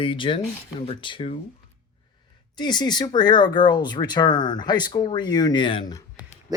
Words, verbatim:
Legion, number two. D C Superhero Girls Return, High School Reunion.